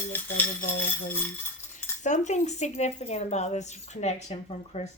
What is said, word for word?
This other bowl, please. Something significant about this connection from Chris.